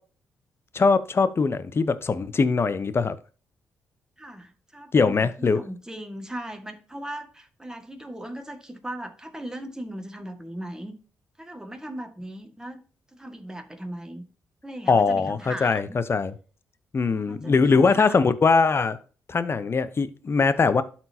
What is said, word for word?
ชอบชอบดูหนังที่แบบสมจริงหน่อยอย่างนี้ป่ะครับค่ะชอบดูเกี่ยวไหมหรือหนังที่สมจริงใช่มันเพราะว่าเวลาที่ดูอ้นก็จะคิดว่าแบบถ้าเป็นเรื่องจริงมันจะทำแบบนี้ไหมถ้าเกิดว่าไม่ทำแบบนี้แล้วจะทำอีกแบบไปทำไมอะไรอย่างอ๋อเงี้ยมันจะมีคำเข้าใจถามเข้าใจอืมมันจะหรือหรือว่าถ้ามีคำถามสมมติว่าถ้าหนังเนี่ยอีแม้แต่ว่า